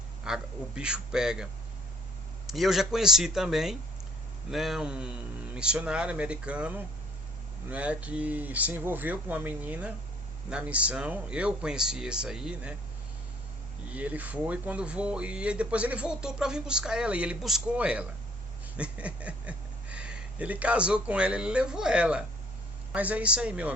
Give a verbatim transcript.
a, o bicho pega. E eu já conheci também, né, um missionário americano, né, que se envolveu com uma menina na missão. Eu conheci esse aí, né? E ele foi quando vou e depois ele voltou para vir buscar ela e ele buscou ela. Ele casou com ela, ele levou ela. Mas é isso aí, meu amigo.